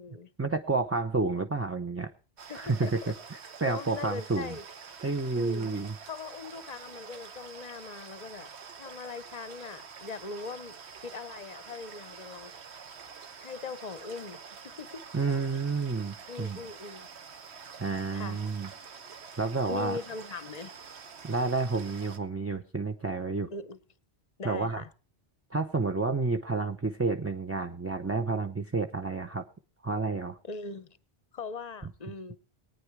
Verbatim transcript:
มันจะกลัวความสูงหรือเปล่าอย่างเงี้ย ไม่เอากลัวความสูน่าจะใช่งเอคืออเขามาอุ้มทุกครั้งอะมันก็จะจ้องหน้ามาแล้วก็แบบทำอะไรฉันอ่ะอยากรู้ว่ามันคิดอะไรอ่ะถ้าเราจะลองให้เจ้าของอุ้มอืมอือืมมอืมอืมอ่าค่ะแล้วแบบว่า มีมีคำถามไหมได้ได้ผมมีอยู่ผมมีอยู่คิดในใจไว้อยู่อืมอืมได้แบบว่าค่ะถ้าสมมติว่ามีพลังพิเศษหนึ่งอย่างอยากได้พลังพิเศษอะไรอะครับเพราะอะไรหรออืมเพราะว่าอืม